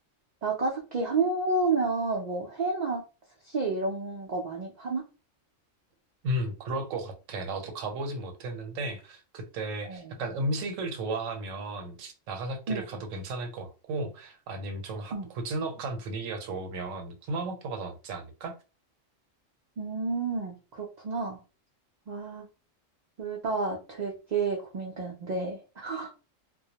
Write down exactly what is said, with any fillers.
나가사키 항구면 뭐 회나 스시 이런 거 많이 파나? 음, 그럴 것 같아. 나도 가보진 못했는데, 그때 어. 약간 음식을 좋아하면 나가사키를 응, 가도 괜찮을 것 같고, 아니면 좀 하- 응. 고즈넉한 분위기가 좋으면 쿠마모토가 더 낫지 않을까? 음, 그렇구나. 아, 둘 다 되게 고민되는데.